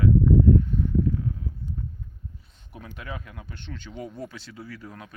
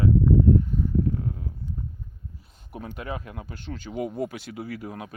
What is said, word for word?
в коментарях я напишу, чи в описі до відео напишу.